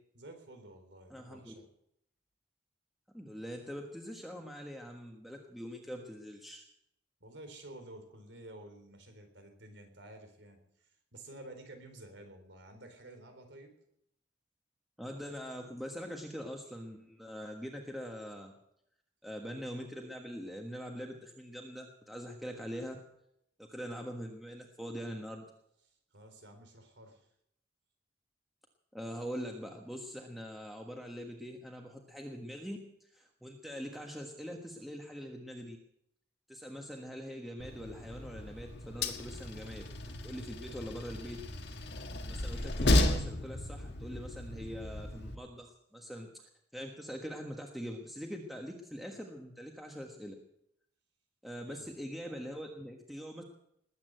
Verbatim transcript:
زي الفل والله، انا انت الحمد لله. وحشني. الحمد لله. انت ما بتنزلش قهوه معايا ليه يا عم؟ بقالك بيومين كده ما بتنزلش. والله الشغل والكلية والمشاغل بتاعت الدنيا انت عارف يعني. بس انا بقالي كام يوم زهقان والله، عندك حاجة نلعبها طيب؟ اه، ده انا كنت بسالك عشان كده اصلا. آه، جينا كده. آه، بقالنا يومين كده بنلعب بنلعب لعبه تخمين جامده، كنت عايز احكي لك عليها. لو كده نلعبها من- بما انك فاضي يعني النهارده. خلاص يا عم اشرحها لي. أه هقول لك بقى. بص، احنا عباره عن لعبه ايه. انا بحط حاجه في دماغي، وانت ليك عشر اسئله تسال ايه الحاجه اللي في دماغي دي. تسال مثلا هل هي جماد ولا حيوان ولا نبات، فانا اقول لك مثلا جماد. تقول لي في البيت ولا بره البيت. مثلا قلت لك في البيت، مثلا طلع صح تقول لي مثلا هي في المطبخ مثلا. فاهم؟ تسال كده لحد ما تعرف تجيبها. بس ليك انت ليك في الاخر، انت ليك عشر اسئله. أه بس الاجابه اللي هو انك تجاوب مثلا